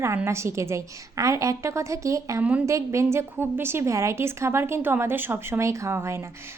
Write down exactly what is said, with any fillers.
রান্না শিখে যাই। আর একটা কথা কি, এমন দেখবেন যে খুব বেশি ভ্যারাইটিস খাবার কিন্তু আমাদের সবসময়ই খাওয়া হয় না।